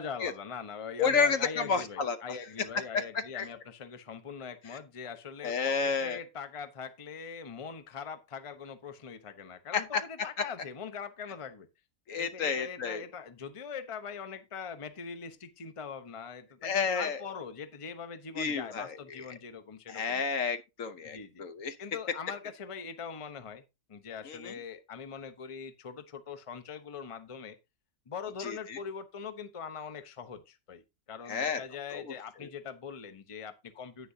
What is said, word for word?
যাওয়া ঠিক কথা। আছে? না, না ভাই আমি ওইটাও কিন্তু I একটা agree ভাই, মশালা। I agree ভাই, I agree আমি আপনার সঙ্গে সম্পূর্ণ একমত যে আসলে পকেটে হ্যাঁ। টাকা থাকলে মন খারাপ থাকার কোনো প্রশ্নই থাকে না। কারণ পকেটে টাকা আছে, মন খারাপ কেন থাকবে? এটা এটাই, এটা এটা এটাই। এটা যদিও এটা ভাই অনেকটা materialistic চিন্তাভাবনা। এটা তা কিন্তু হ্যাঁ। তারপরও যেটা যেভাবে জি জীবন যায়, ভাই। বাস্তব জীবন যেরকম সেরকমই। হ্যাঁ, একদমই, জি, জি। একদমই। কিন্তু আমার কাছে ভাই এটাও মনে হয় যে হু, আসলে হু। আমি মনে করি ছোট, ছোট সঞ্চয়গুলোর মাধ্যমে বড় জি, ধরনের জি। পরিবর্তনও কিন্তু আনা অনেক সহজ ভাই। কারণ হ্যাঁ, দেখা তা তো যায় যে আপনি অবশ্যই। যেটা বললেন যে আপনি কম্পিউট